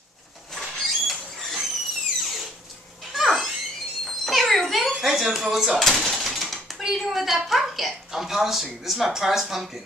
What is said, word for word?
Oh. Hey, Ruben. Hey, Jennifer, what's up? What are you doing with that pumpkin? I'm polishing. This is my prize pumpkin.